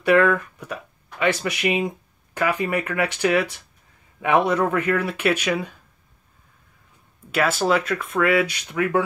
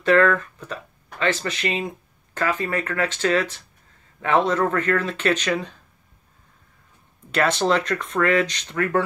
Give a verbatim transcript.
there, put the ice machine, coffee maker next to it, an outlet over here in the kitchen, gas electric fridge, three burner